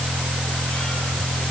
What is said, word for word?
(no speech)